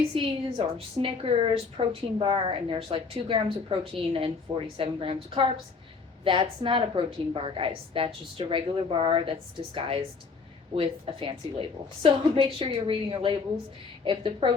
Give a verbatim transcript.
Reese's or Snickers protein bar and there's like two grams of protein and forty-seven grams of carbs, that's not a protein bar, guys. That's just a regular bar that's disguised with a fancy label. So make sure you're reading your labels. If the protein